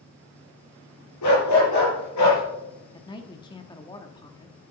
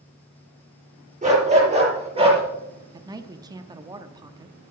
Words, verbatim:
At night we camp at a water pocket.